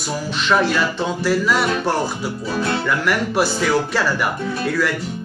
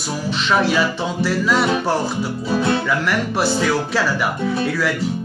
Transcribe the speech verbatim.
Son chat, il a tenté n'importe quoi. L'a même posté au Canada et lui a dit